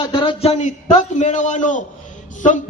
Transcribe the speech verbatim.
દરજ્જાની તક મેળવવાનો